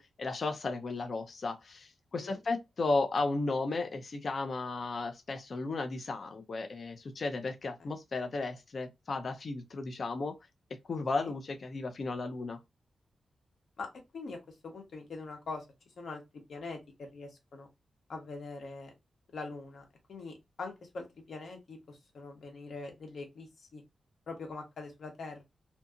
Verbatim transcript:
e lasciava stare quella rossa. Questo effetto ha un nome e si chiama spesso luna di sangue e succede perché l'atmosfera terrestre fa da filtro, diciamo, e curva la luce che arriva fino alla Luna. Ma e quindi a questo punto mi chiedo una cosa, ci sono altri pianeti che riescono a vedere la Luna e quindi anche su altri pianeti possono avvenire delle eclissi proprio come accade sulla Terra?